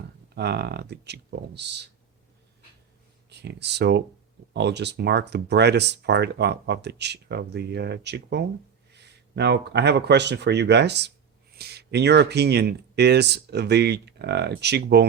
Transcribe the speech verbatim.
uh, the cheekbones. Okay, so I'll just mark the brightest part of, of the ch of the uh, cheekbone. Now I have a question for you guys. In your opinion, is the uh, cheekbone